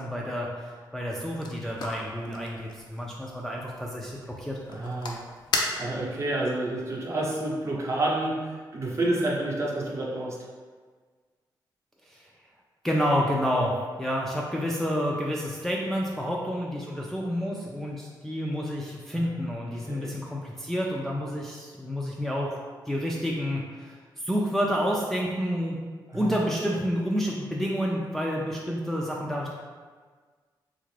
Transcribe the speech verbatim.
bei der, bei der Suche, die du da in Google eingibst. Und manchmal ist man da einfach tatsächlich blockiert. Ah, okay, also du hast so Blockaden, du findest einfach nicht das, was du gerade brauchst. Genau, genau. Ja, ich habe gewisse, gewisse Statements, Behauptungen, die ich untersuchen muss und die muss ich finden und die sind ein bisschen kompliziert und da muss ich, muss ich mir auch die richtigen Suchwörter ausdenken unter bestimmten Umsch- Bedingungen, weil bestimmte Sachen darf ich